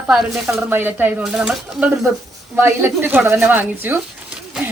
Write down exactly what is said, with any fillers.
പാരുവിന്റെ colour violet ആയതുകൊണ്ട് നമ്മൾ violet കുട തന്നെ വാങ്ങിച്ചു.